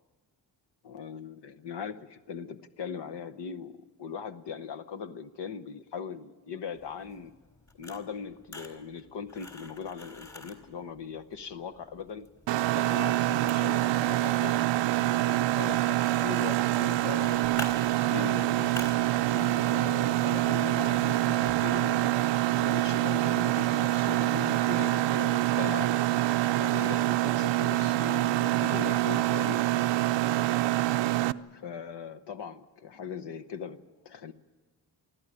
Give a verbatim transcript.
آه، أنا عارف الحتة اللي أنت بتتكلم عليها دي، و- والواحد يعني على قدر الإمكان بيحاول يبعد عن النوع ده من ال من الكونتنت اللي موجود على الإنترنت، اللي هو ما بيعكسش الواقع أبدا. لكن طول الوقت أنت بتنزل بتنشر الكونتنت بتاعك، بتاخد فلوس. فطبعا حاجة زي كده بتخلي